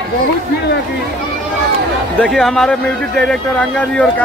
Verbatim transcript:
बहुत भीड़ लगी। देखिए हमारे म्यूजिक डायरेक्टर अंगा जी और